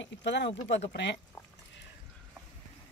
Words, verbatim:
இப்போ தான் நான் உப்பு பார்க்க போகிறேன்.